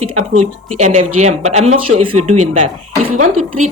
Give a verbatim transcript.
approach the N F G M, but I'm not sure if you're doing that. If you want to treat